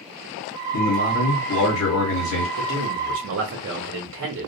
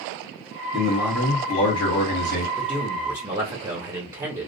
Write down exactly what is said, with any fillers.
In the modern, larger organization, the doom which Malefico had intended